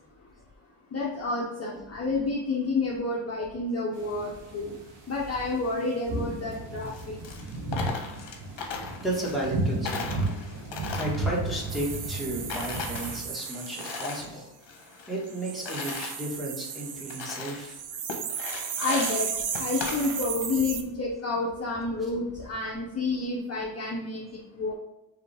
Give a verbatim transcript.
That's awesome. I will be thinking about biking the walk too, but I am worried about the traffic. That's a valid concern. I try to stick to bike lanes as much as possible. It makes a huge difference in feeling safe. I bet I should probably check out some routes and see if I can make it work.